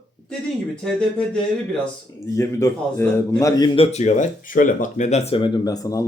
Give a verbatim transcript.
Dediğin gibi T D P değeri biraz yirmi dört fazla. E, bunlar yirmi dört gigabayt. Şöyle bak neden sevmedim ben sana anlatayım.